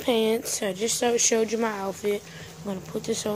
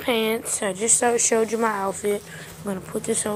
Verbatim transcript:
pants. I just showed you my outfit. I'm gonna put this on.